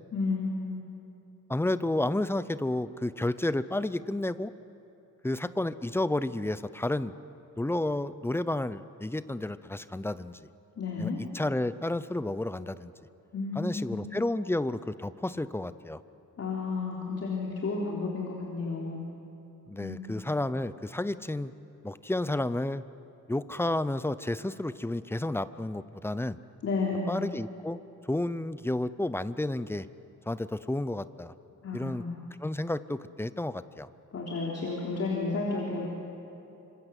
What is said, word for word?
음. 아무래도 아무리 생각해도 그 결제를 빠르게 끝내고 그 사건을 잊어버리기 위해서 다른 놀러 노래방을 얘기했던 데로 다시 간다든지 아니면 이 네. 차를 다른 술을 먹으러 간다든지 하는 식으로 음. 새로운 기억으로 그걸 덮었을 것 같아요. 아 굉장히 좋은 방법인 것 같네요. 네. 그 사람을 그 사기친 먹튀한 사람을 욕하면서 제 스스로 기분이 계속 나쁜 것보다는 빠르게 네. 잊고 좋은 기억을 또 만드는 게 저한테 더 좋은 것 같다. 이런 아. 그런 생각도 그때 했던 것 같아요. 맞아요. 지금 굉장히 인상적인